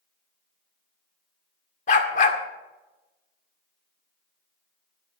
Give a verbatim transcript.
(no speech)